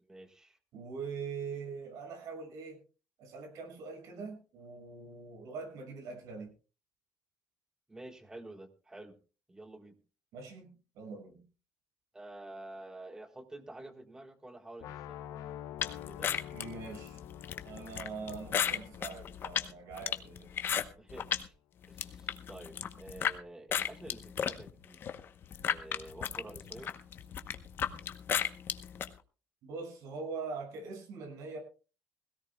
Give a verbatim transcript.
ماشي. وانا احاول ايه اسالك كام سؤال كده ولغايه ما اجيب الاكله دي. ماشي حلو ده حلو، يلا بينا. ماشي، يلا بينا. آه حط انت حاجة في دماغك وانا احاول اجسها. ماشي. انا انا جعان. طيب آه الاكل اللي في دماغك آه وجبة رئيسية؟ بص، هو كاسم ان هي